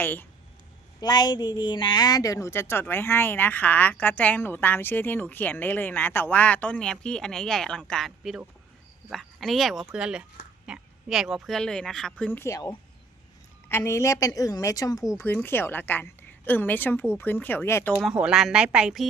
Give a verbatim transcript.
ไล่ดีๆนะเดี๋ยวหนูจะจดไว้ให้นะคะก็แจ้งหนูตามชื่อที่หนูเขียนได้เลยนะแต่ว่าต้นเนี้ยพี่อันนี้ใหญ่อลังการพี่ดูป่ะอันนี้ใหญ่กว่าเพื่อนเลยเนี่ยใหญ่กว่าเพื่อนเลยนะคะพื้นเขียวอันนี้เรียกเป็นอึ่งเม็ดชมพูพื้นเขียวละกันอึ่งเม็ดชมพูพื้นเขียวใหญ่โตมโหฬารได้ไปพี่